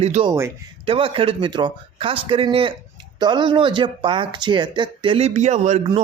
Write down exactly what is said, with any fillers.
લીધો હોય તેવા ખેડૂત મિત્રો ખાસ કરીને તલનો જે પાક છે તે તેલીબિયા વર્ગનો